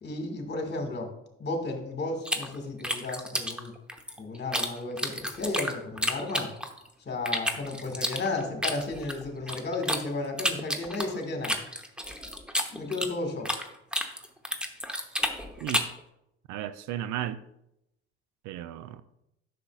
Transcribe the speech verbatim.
Y, y, por ejemplo, vos, ten, vos no sé si tendrás algún, algún arma o algo así, si hay algún arma, ya, ya no puedes saquear nada, se para así en el supermercado y te dice, bueno, acá no saquea nada y saquea nada. Me quedo todo yo. A ver, suena mal, pero